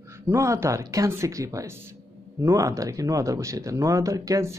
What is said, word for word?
No other can sacrifice. No other, no other বসিয়ে দেন, no other can